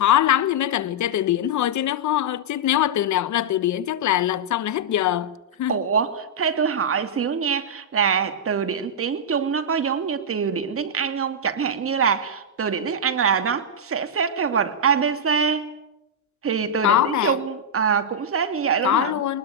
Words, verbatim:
Khó lắm thì mới cần phải tra từ điển thôi, chứ nếu khó, chứ nếu mà từ nào cũng là từ điển chắc là lật xong là hết giờ. Ủa, thế tôi hỏi xíu nha, là từ điển tiếng Trung nó có giống như từ điển tiếng Anh không? Chẳng hạn như là từ điển tiếng Anh là nó sẽ xếp theo vần a bê xê, thì từ điển Có tiếng mà, Trung à, cũng xếp như vậy luôn có hả? luôn.